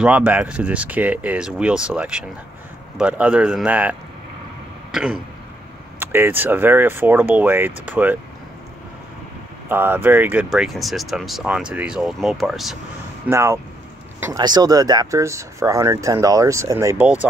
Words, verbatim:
drawback to this kit is wheel selection, but other than that, it's a very affordable way to put uh, very good braking systems onto these old Mopars. Now, I sold the adapters for one hundred ten dollars, and they bolt